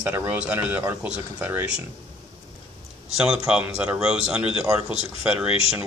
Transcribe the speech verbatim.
that arose under the Articles of Confederation. Some of the problems that arose under the Articles of Confederation